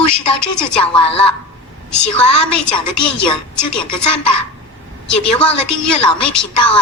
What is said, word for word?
故事到这就讲完了。喜欢阿妹讲的电影就点个赞吧，也别忘了订阅老妹频道啊。